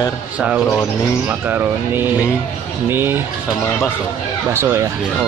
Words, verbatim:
sahur, makaroni, mie, mie sama bakso. Bakso ya. Yeah. Oh.